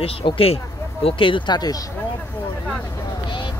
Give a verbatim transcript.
Okay, okay, du Tatisch.